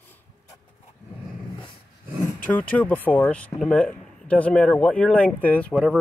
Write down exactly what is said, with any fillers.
two two-befores. It doesn't matter what your length is, whatever